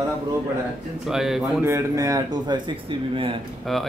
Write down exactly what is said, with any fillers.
Pro पड़ा है, one twelve में है, टू फाइव सिक्स जीबी में है।